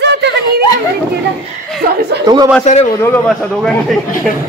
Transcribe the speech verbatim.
Tunggu bahasa deh, tunggu bahasa dogan.